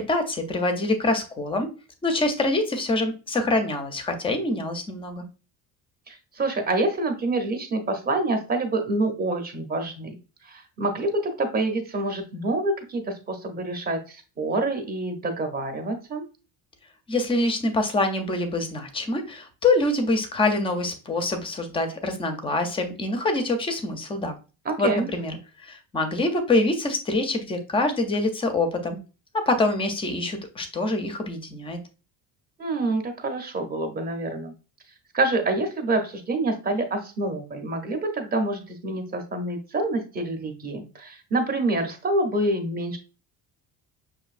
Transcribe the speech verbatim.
Интерпретации приводили к расколам, но часть традиций все же сохранялась, хотя и менялась немного. Слушай, а если, например, личные послания стали бы, ну, очень важны, могли бы тогда появиться, может, новые какие-то способы решать споры и договариваться? Если личные послания были бы значимы, то люди бы искали новый способ обсуждать разногласия и находить общий смысл, да. Вот, Окей. например, могли бы появиться встречи, где каждый делится опытом, а потом вместе ищут, что же их объединяет. М, как хорошо было бы, наверное. Скажи, а если бы обсуждения стали основой, могли бы тогда, может, измениться основные ценности религии? Например, стало бы меньше